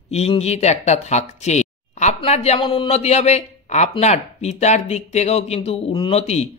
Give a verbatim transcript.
ইঙ্গিত একটা থাকছে। আপনার যেমন উন্নতি হবে, আপনার পিতার দিক থেকেও কিন্তু উন্নতি